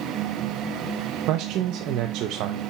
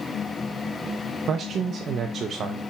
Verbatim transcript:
Questions and exercise.